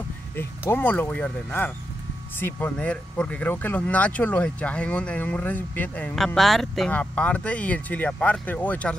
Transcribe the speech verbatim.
es cómo lo voy a ordenar. Si poner, porque creo que los nachos los echas en un, en un recipiente en un, aparte. Aparte y el chile aparte, o echarse